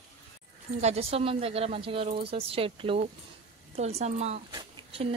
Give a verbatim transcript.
గజస్తంభం దగ్గర మంచిగా రోజెస్ చెట్లు, తులసమ్మ, చిన్న